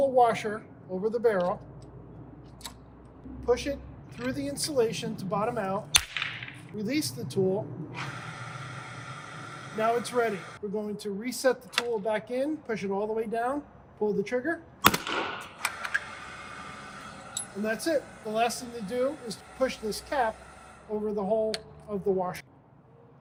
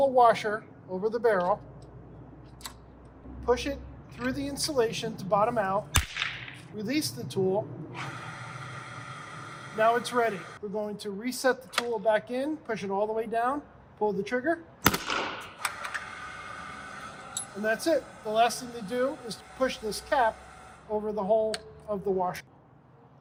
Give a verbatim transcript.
washer over the barrel, push it through the insulation to bottom out, release the tool. Now it's ready. We're going to reset the tool back in, push it all the way down, pull the trigger, and that's it. The last thing to do is push this cap over the hole of the washer.